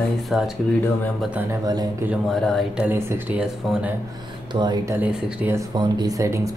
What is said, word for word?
इस आज की वीडियो में हम बताने वाले हैं कि जो हमारा itel A sixty S phone है, तो itel A sixty S phone की सेटिंग्स